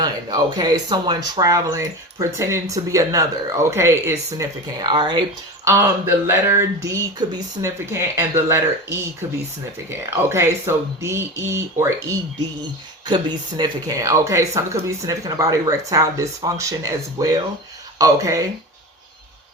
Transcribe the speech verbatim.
Okay, someone traveling, pretending to be another, okay, is significant. All right. Um, the letter D could be significant and the letter E could be significant. Okay, so D E or E D could be significant. Okay, something could be significant about erectile dysfunction as well. Okay.